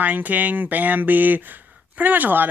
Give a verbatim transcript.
Lion King, Bambi, pretty much a lot of